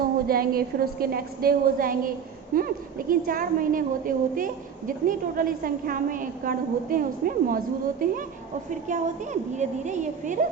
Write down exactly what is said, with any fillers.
हो जाएंगे, फिर उसके नेक्स्ट डे हो जाएंगे। हम्म लेकिन चार महीने होते होते जितनी टोटली संख्या में कण होते हैं उसमें मौजूद होते हैं और फिर क्या होते हैं, धीरे धीरे ये फिर